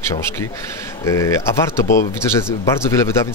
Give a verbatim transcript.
książki, a warto, bo widzę, że bardzo wiele wydawnictw